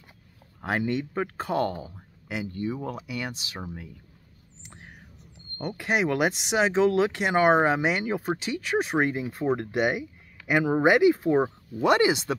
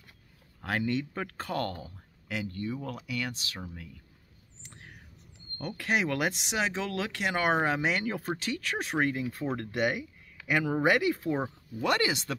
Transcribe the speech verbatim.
I need but call, and you will answer me. Okay, well, let's uh, go look in our uh, Manual for Teachers reading for today. And we're ready for what is the